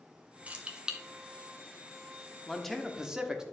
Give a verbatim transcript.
Montana Pacific's